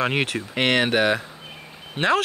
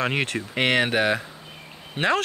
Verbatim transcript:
on YouTube. And uh, now